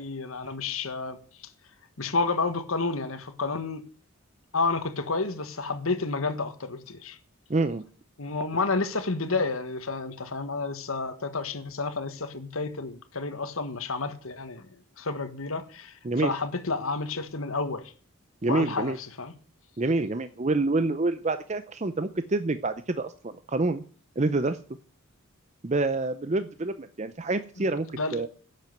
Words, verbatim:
انا مش مش معجب قوي بالقانون يعني. في القانون اه انا كنت كويس بس حبيت المجال ده اكتر بكتير. امم وانا لسه في البدايه يعني، فانت فاهم انا لسه تلاتة وعشرين سنه، فلسه في بدايه الكارير اصلا، مش عملت يعني خبره كبيره. جميل فحبيت لا اعمل شيفت من الاول جميل وألحق جميل نفسي فاهم. جميل جميل وال وال وال بعد كده اصلا انت ممكن تدمج بعد كده اصلا القانون اللي انت درسته ب- بالويب ديفلوبمنت. يعني في حاجات كتيره ممكن ده ت...